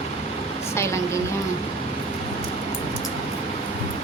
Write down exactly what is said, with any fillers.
Say lang din yan.